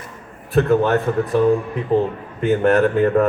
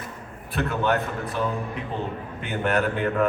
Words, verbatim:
took a life of its own. People being mad at me about